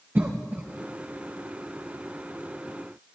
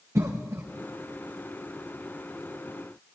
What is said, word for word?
(no speech)